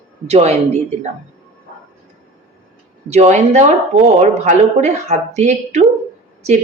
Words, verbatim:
Join দিয়ে দিলাম। Join দেওয়ার পর ভালো করে হাত দিয়ে একটু চেপে